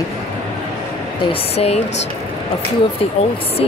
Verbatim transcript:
They saved a few of the old seats.